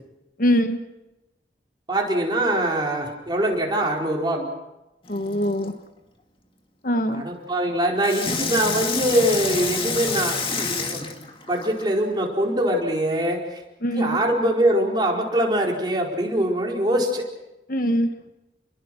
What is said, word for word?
ம். பார்த்தீங்கன்னா, எவ்வளோன்னு கேட்டா அறுநூறு ரூபா. ஓ! ஆ. அடப்பாவிங்களா! நான் இதுக்கு நான் வந்து எதுவுமே நான் பட்ஜெட்ல எதுவும் நான் கொண்டு வரலையே! இது ம். ஆரம்பமே ரொம்ப அமக்கலமா இருக்கே! அப்படின்னு ஒரு முறை யோசிச்சேன். ம்.